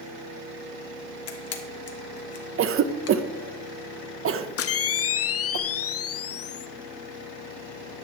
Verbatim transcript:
(no speech)